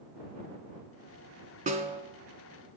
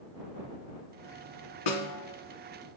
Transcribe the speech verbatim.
(no speech)